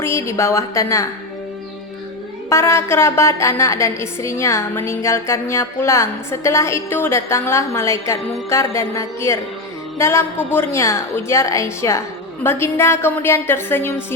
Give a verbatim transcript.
di bawah tanah. Para kerabat anak dan istrinya meninggalkannya pulang. Setelah itu datanglah malaikat Mungkar dan Nakir dalam kuburnya, ujar Aisyah. Baginda kemudian tersenyum